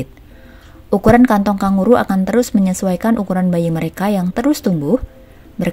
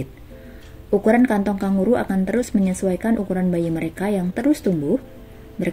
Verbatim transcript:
Ukuran kantong kanguru akan terus menyesuaikan ukuran bayi mereka yang terus tumbuh,